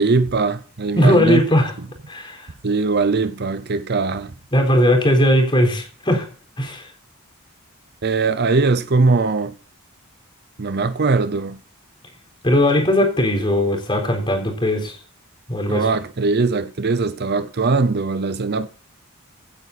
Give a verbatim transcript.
Lipa, Dua imagínate. Lipa. Y Dua Lipa, qué caja. La parcera que hace ahí, pues. Eh, ahí es como, no me acuerdo. Pero Dua Lipa es actriz o estaba cantando, pues, o algo No, así. actriz, actriz, estaba actuando. La escena